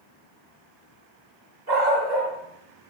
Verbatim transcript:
(no speech)